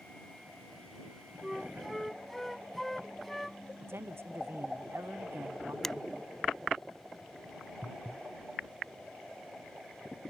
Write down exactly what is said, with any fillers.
Pretending to intervene whenever you can.